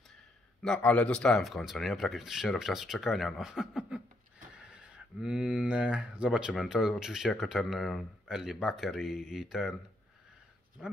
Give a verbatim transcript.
No, ale dostałem w końcu, nie? Praktycznie rok czasu czekania, no. Zobaczymy. To oczywiście jako ten early backer i, i ten...